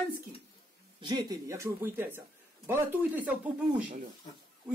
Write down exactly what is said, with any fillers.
Жителі, якщо ви боїтеся, балотуйтеся в Побужі.